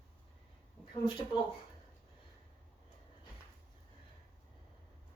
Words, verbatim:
and comfortable.